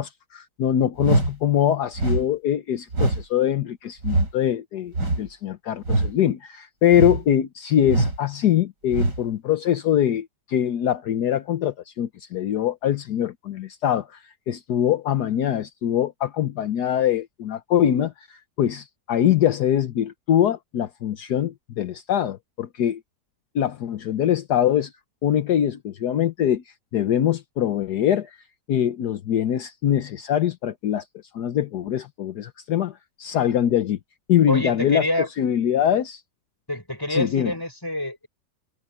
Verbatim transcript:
No, no conozco cómo ha sido eh, ese proceso de enriquecimiento de, de, del señor Carlos Slim, pero eh, si es así, eh, por un proceso de que la primera contratación que se le dio al señor con el Estado estuvo amañada, estuvo acompañada de una coima, pues ahí ya se desvirtúa la función del Estado, porque la función del Estado es única y exclusivamente de, debemos proveer eh, los bienes necesarios para que las personas de pobreza, pobreza extrema, salgan de allí y brindarle Oye, quería, las posibilidades. Te, te quería sí, decir dime. en ese